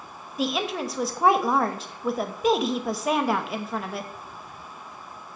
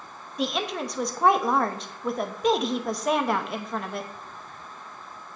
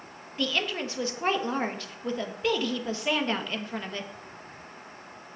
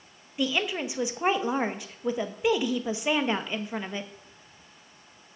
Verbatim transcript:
The entrance was quite large, with a big heap of sand out in front of it.